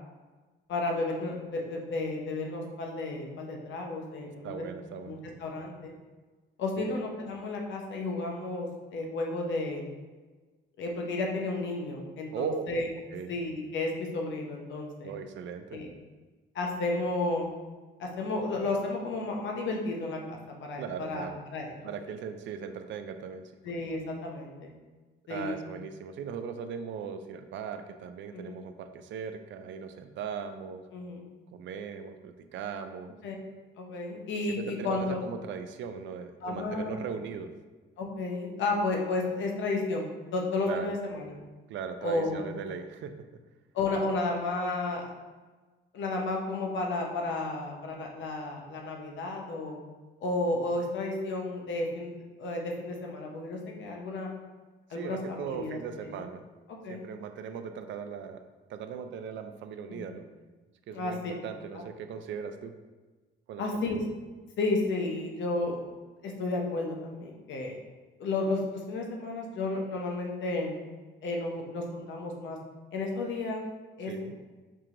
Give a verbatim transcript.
para beber no be be be bebernos par de par de tragos en Está un bueno, está un bueno. restaurante. O si no, nos quedamos en la casa y jugamos, eh, juego de eh, porque ella tiene un niño, Oh, entonces okey. sí, que es mi sobrino, entonces, Oh, excelente. eh, hacemos hacemos lo lo hacemos como má más divertido en la casa para Claro, para claro. para él, Para que él sí. se sí, se entretenga también, sí, por Sí, supuesto. exactamente. Ah, Sí. es buenísimo. Sí, nosotros solemos ir al parque también, tenemos Ujú, un parque cerca, ahí nos sentamos, ujú. comemos, platicamos. Okey, okey. Y Siempre y tenemos esa cuando como tradición, ¿no? De de mantenernos ah, reunidos. okey. Ah, pues pues es tradición, to todos los fines de Claro, semana, claro, o tradiciones de ley. o na o nada más nada más como para para para la la la Navidad o o o es tradición de fin eh, de fin de semana, porque yo sé que alguna Sí, algunas más que todo fin familias, de eh semana. okey. Siempre mantenemos de tratar a la tratar de mantener a la familia unida, ¿no? Así que es Ah, muy sí, importante, no sé, claro. ¿qué consideras tú con la Ah, sí, familia? sí, sí, yo estoy de acuerdo también que lo los los fines de semana yo no normalmente, eh, nos nos juntamos más. En estos días es Sí.